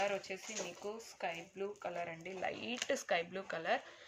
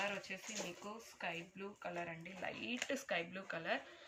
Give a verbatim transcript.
Colour వచ్చేసి మీకు sky blue colour అండి, లైట్ స్కై బ్లూ కలర్.